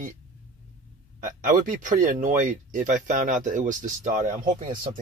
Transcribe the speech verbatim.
I would be pretty annoyed if I found out that it was this daughter. I'm hoping it's something